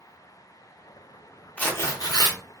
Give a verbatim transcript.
(no speech)